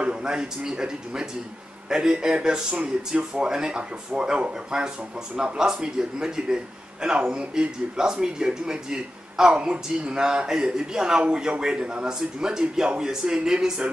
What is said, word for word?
na yitimi edi dwumadi edi ebe som yetiefo ene ahwefo ewo ekwan sonko so na Plus Media dwumadi dey ena wo mu edi Plus Media dwumadi a wo mu di nyina eye ebi ana wo ye we de na na se dwumadi bi a wo ye se naming